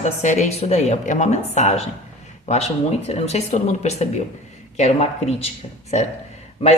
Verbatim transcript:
da série é isso daí, é uma mensagem. Eu acho muito, eu não sei se todo mundo percebeu, que era uma crítica, certo? Mas